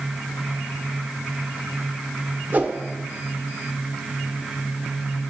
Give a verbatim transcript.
(no speech)